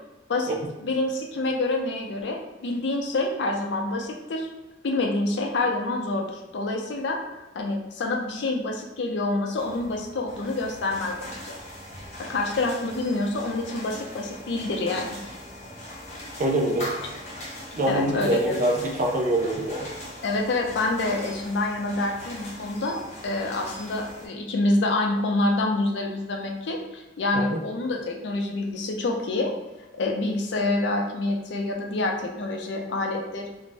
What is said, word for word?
Basit, bilinçli kime göre, neye göre? Bildiğin şey her zaman basittir. Bilmediğin şey her zaman zordur. Dolayısıyla hani sana bir şeyin basit geliyor olması onun basit olduğunu göstermez bence. Karşı taraf bunu bilmiyorsa onun için basit basit değildir yani. Öyle mi? Evet, öyle. Bir kafa yoruyorum yani. Evet evet, ben de eşimden yana dertliyim bu konuda. Ee, aslında ikimiz de aynı konulardan muzdaribiz demek ki. Yani Hı-hı. onun da teknoloji bilgisi çok iyi. Ee, bilgisayar hakimiyeti ya da diğer teknoloji aletleri